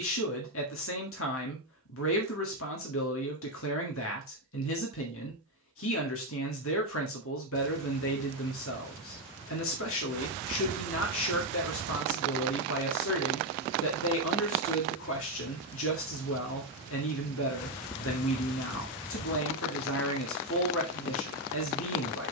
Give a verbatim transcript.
should, at the same time, brave the responsibility of declaring that, in his opinion, he understands their principles better than they did themselves. And especially should he not shirk that responsibility by asserting that they understood the question just as well and even better than we do now, to blame for desiring its full recognition as being right.